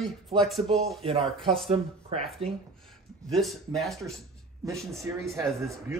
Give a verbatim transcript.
flexible in our custom crafting. This Master Mission series has this beautiful